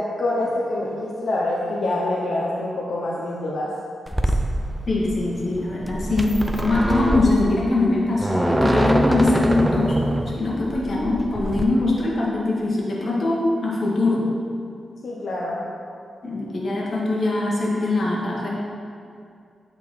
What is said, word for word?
Con esto que me dijiste, la verdad es que ya me aclaraste un poco más mis dudas. Sí, sí, sí, la verdad, sí. Toma todo como sentir que a mí me pasó. Sino que pues ya no, como digo, los tres partes difíciles. De pronto, a futuro. Sí, claro. Que ya de pronto ya acepte la, la